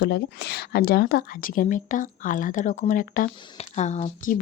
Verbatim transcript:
লাগে। আর জানো তো আজকে আমি একটা আলাদা রকমের একটা কি